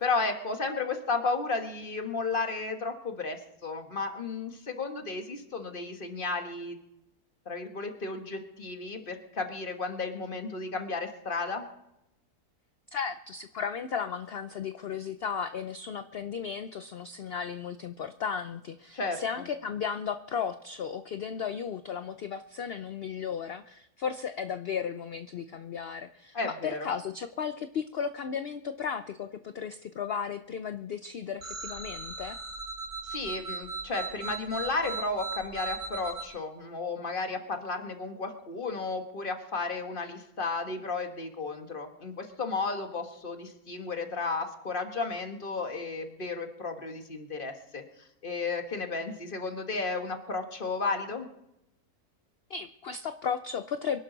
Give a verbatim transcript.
Però ecco, ho sempre questa paura di mollare troppo presto. Ma, mhmm, secondo te esistono dei segnali, tra virgolette, "oggettivi" per capire quand'è il momento di cambiare strada? Certo, sicuramente la mancanza di curiosità e nessun apprendimento sono segnali molto importanti. Se Certo. anche cambiando approccio o chiedendo aiuto la motivazione non migliora, forse è davvero il momento di cambiare. È Ma per vero. caso c'è qualche piccolo cambiamento pratico che potresti provare prima di decidere effettivamente? Sì, mhmm, cioè prima di mollare provo a cambiare approccio, mhmm, o magari a parlarne con qualcuno, oppure a fare una lista dei pro e dei contro. In questo modo posso distinguere tra scoraggiamento e vero e proprio disinteresse. Ehm, che ne pensi? Secondo te è un approccio valido? Sì, questo approccio potrebbe